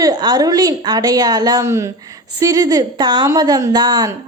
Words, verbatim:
அருளின் அடையாளம். சிறிது தாமதம்தான்,